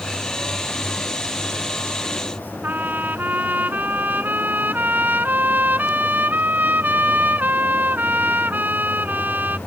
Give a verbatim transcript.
(no speech)